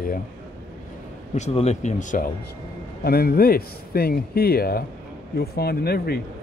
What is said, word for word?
here, which are the lithium cells. And then this thing here, you'll find in every